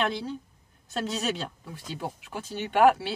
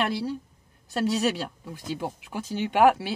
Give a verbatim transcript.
ligne, ça me disait bien. Donc je dis bon, je continue pas, mais